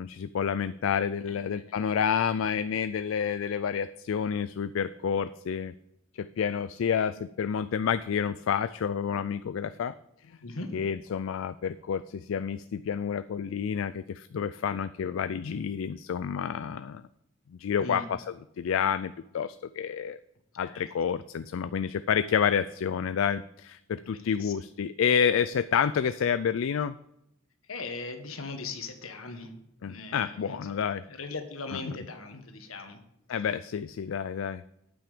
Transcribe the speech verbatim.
Non ci si può lamentare del del panorama e né delle delle variazioni sui percorsi. C'è pieno sia se per mountain bike che io non faccio, avevo un amico che la fa, che Mh-mh. insomma percorsi sia misti pianura collina che che f dove fanno anche vari giri, insomma. Giro qua Mh. passa tutti gli anni piuttosto che altre Certo. corse, insomma, quindi c'è parecchia variazione dai, per tutti i Bellissi gusti. E e se è tanto che sei a Berlino? Eh, diciamo di sì, sette anni. Mh. Ah, Ehm, buono insomma, dai. relativamente Mh-mh. tanto, diciamo. Eh beh, sì, sì, dai, dai.